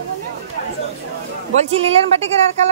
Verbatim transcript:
বলছি লিলেন বাটিকের আর কালার